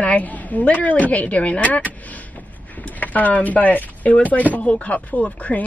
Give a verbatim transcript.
And I literally hate doing that. Um, but it was like a whole cup full of cream.